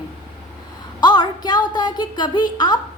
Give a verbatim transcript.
और क्या होता है कि कभी आप